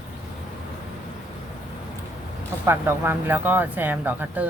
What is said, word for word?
พอปักดอกมาแล้วก็แซมดอกคัตเตอร์